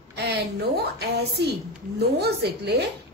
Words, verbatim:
એનો એસી, નોઝ એટલે